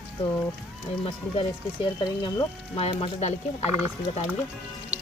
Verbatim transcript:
तो मछली का रेसिपी शेयर करेंगे हम लोग, मटर डाल के आज रेसिपी बताएंगे।